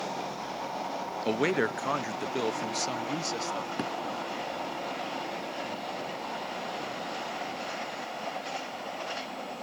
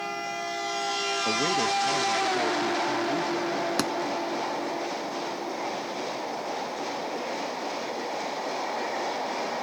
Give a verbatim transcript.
A waiter comes at the door from the C V system.